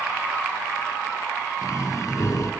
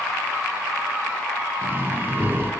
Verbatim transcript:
(no speech)